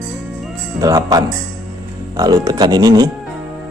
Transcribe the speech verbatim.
delapan. Lalu tekan ini nih,